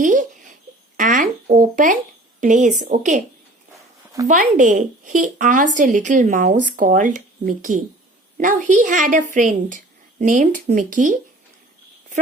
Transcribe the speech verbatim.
an open place. Okay. One day he asked a little mouse called Mickey. Now he had a friend named Mickey.